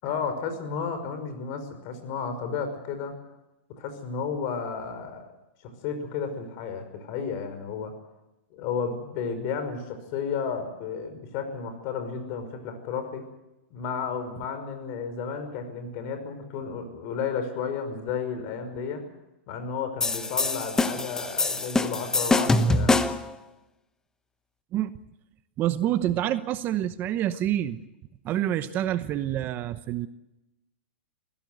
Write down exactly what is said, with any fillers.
اه، تحس ان هو كمان مش بيمثل، تحس ان هو على طبيعته كده، وتحس ان هو شخصيته كده في الحقيقة في الحقيقة يعني هو هو بي- بيعمل الشخصية ب- بشكل محترف جدا وبشكل احترافي. مع مع ان إن زمان كانت الامكانيات ممكن تكون قليلة شوية، مش زي الايام دي. مع ان هو كان بيطلع الحاجة زي ما بيقولوا عشرة على عشرة يعني. مم. مظبوط. انت عارف اصلا الاسماعيلي ياسين قبل ما يشتغل في ال في